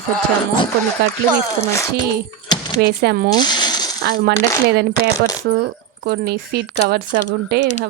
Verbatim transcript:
వచ్చాము కొన్ని కట్లు తీసుకొని వచ్చి వేసాము. అవి మండట్లేదని పేపర్స్ కొన్ని సీట్ కవర్స్ అవి ఉంటే